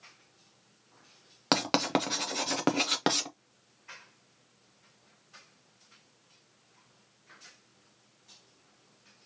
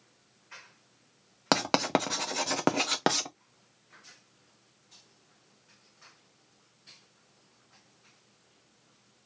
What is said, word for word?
(no speech)